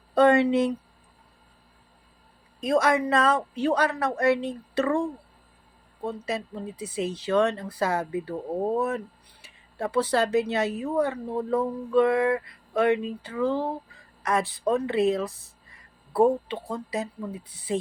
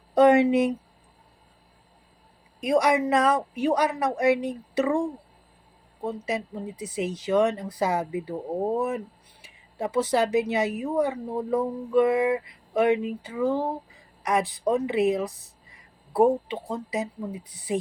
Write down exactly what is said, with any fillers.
earning you are now you are now earning through content monetization, ang sabi doon. Tapos sabi niya, you are no longer earning through ads on Reels, go to content monetization.